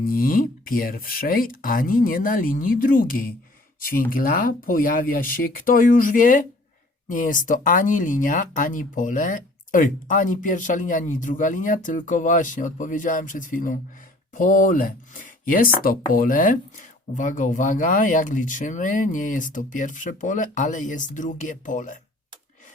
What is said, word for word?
linii pierwszej, ani nie na linii drugiej. Dźwięk la pojawia się, kto już wie? Nie jest to ani linia, ani pole, oj, ani pierwsza linia, ani druga linia, tylko właśnie, odpowiedziałem przed chwilą, pole. Jest to pole, uwaga, uwaga, jak liczymy, nie jest to pierwsze pole, ale jest drugie pole.